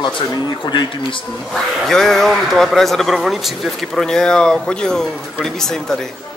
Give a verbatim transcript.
placený, chodí ty místní. Jo, jo, jo, my to máme právě za dobrovolné příspěvky pro ně a chodí, jo, jako líbí se jim tady.